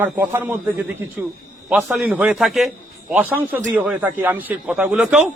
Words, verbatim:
আর কথার মধ্যে যদি কিছু অশালীন হয়ে থাকে, অসংসদীয় হয়ে থাকে, আমি সেই কথাগুলোকেও